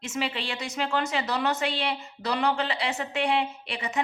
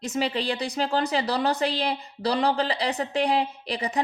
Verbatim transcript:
इसमें कही है, तो इसमें कौन से दोनों सही है, दोनों असत्य हैं, एक